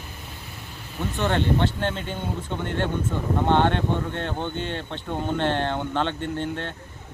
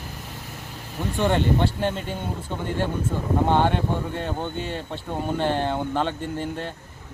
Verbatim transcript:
ಹುಣಸೂರಲ್ಲಿ ಫಸ್ಟ್ನೇ ಮೀಟಿಂಗ್ ಮುಗಿಸ್ಕೊಂಡು ಬಂದಿದೆ ಹುಣಸೂರು. ನಮ್ಮ ಆರ್ ಎಫ್ ಅವ್ರಿಗೆ ಹೋಗಿ ಫಸ್ಟು ಮೊನ್ನೆ ಒಂದು ನಾಲ್ಕು ದಿನದ ಹಿಂದೆ